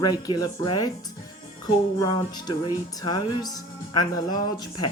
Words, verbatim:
regular bread, cool ranch Doritos, and a large Pepsi.